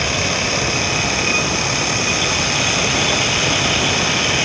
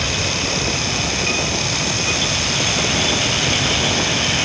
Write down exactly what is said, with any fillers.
(no speech)